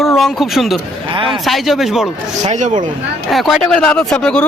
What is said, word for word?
রং খুব সুন্দর, সাইজও বেশ বড়। সাইজও বড়। কয়টা করে দাঁত আছে আপনার গরু?